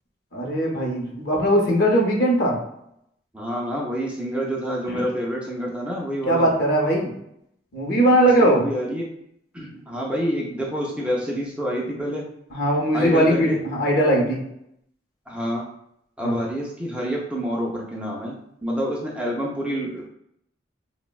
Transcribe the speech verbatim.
अरे भाई, अपना वो सिंगर जो वीकेंड था। हाँ हाँ, वही सिंगर जो था, जो मेरा फेवरेट सिंगर था ना, वही क्या वाला। बात कर रहा है भाई, मूवी बनाने लगे उसकी हो? मूवी आ रही है। हाँ भाई, एक देखो, उसकी वेब सीरीज तो आई थी पहले, हाँ वो म्यूजिक आइडल वाली भी, करके। हाँ, आइडल आई थी। हाँ, अब आ हाँ। रही है इसकी हरी अप टुमारो करके नाम है। मतलब उसने एल्बम पूरी